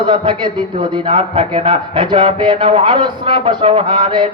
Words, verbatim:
থাকে, দ্বিতীয় দিন আর থাকে না। যা পেয়ে নাও আরো শ্রাপ সহারে